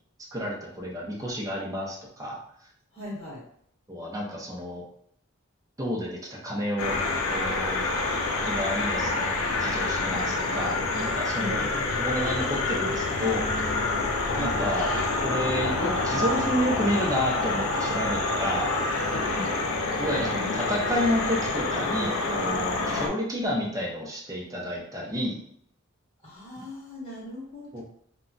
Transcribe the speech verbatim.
作られたこれがみこしがありますとか、はいはい。あとはなんかその銅でできた鐘を、えー、今ニュースで記事をしてますとか、なんかそういうものが残ってるんですけど、なんかこれ寄贈品よく見るなと思って知らないから、いわゆるその戦いの時とかにこう強力画みたいのをしていただいたり、ああ、なるほど。